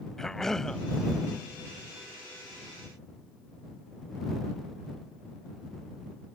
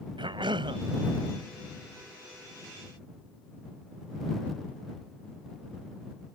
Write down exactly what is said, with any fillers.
(no speech)